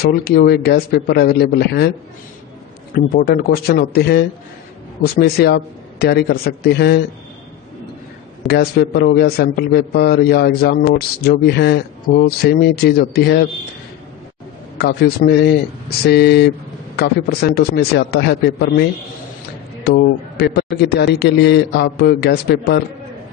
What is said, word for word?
Solve किए हुए gas paper available हैं, इम्पोर्टेंट क्वेश्चन होते हैं, उसमें से आप तैयारी कर सकते हैं। गैस पेपर हो गया, सैम्पल पेपर या एग्ज़ाम नोट्स जो भी हैं वो सेम ही चीज़ होती है। काफ़ी उसमें से काफ़ी परसेंट उसमें से आता है पेपर में। तो पेपर की तैयारी के लिए आप गैस पेपर